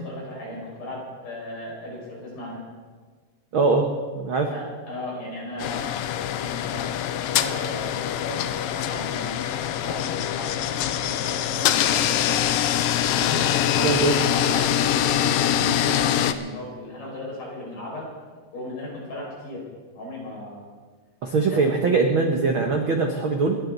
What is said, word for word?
أقول لك على حاجة، كنت بالعب أبيكس لو تسمع عنها. آه، آه، أنا عارفها. أنا آه، يعني أنا من فترة كنت باحب ألعب اللي هو أنا و3 صحابي اللي بنلعبها، ورغم إن أنا كنت بالعب كتير، عمري ما أصل شوف هي يعني محتاجة إدمان بزيادة، يعني أنا بجد أنا صحابي دول